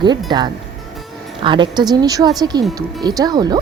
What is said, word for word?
মুগের ডাল। আর একটা জিনিসও আছে কিন্তু, এটা হলো